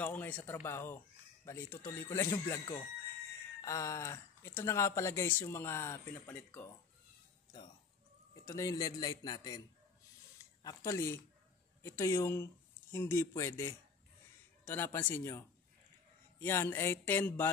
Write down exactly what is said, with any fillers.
Ako ngayon sa trabaho. Bali, tutuloy ko lang yung vlog ko. Uh, ito na nga pala guys yung mga pinapalit ko. Ito, ito na yung L E D light natin. Actually, ito yung hindi pwede. Ito napansin nyo. Yan ay ten volt